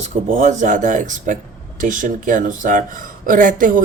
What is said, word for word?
उसको बहुत ज़्यादा एक्सपेक्टेशन के अनुसार रहते हुए